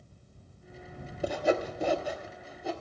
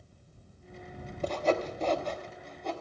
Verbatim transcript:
(no speech)